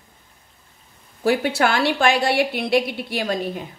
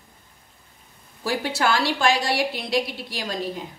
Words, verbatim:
कोई पहचान नहीं पाएगा ये टिंडे की टिक्कियाँ बनी हैं।